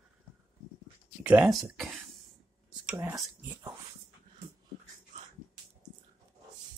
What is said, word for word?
Classic. It's classic, you know.